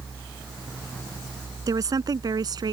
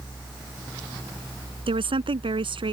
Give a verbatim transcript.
There was something very straight